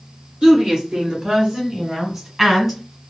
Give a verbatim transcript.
Julie has seen the person, he announced, and